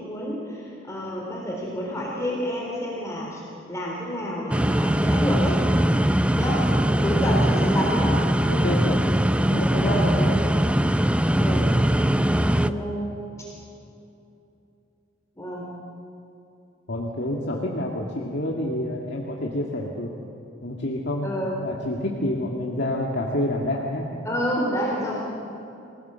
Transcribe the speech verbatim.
muốn ờ, bao giờ chị muốn hỏi thêm em xem là làm thế nào để mà chị sẽ được ấy. Nhá. Đúng giờ là chị làm nhá. Vâng. Còn cái sở thích nào của chị nữa thì ờ, em có thể chia sẻ cùng cùng chị không? Ờ, Mà chị thích thì bọn mình ra cà phê đàm đạo nhé. ờ, đấy rồi.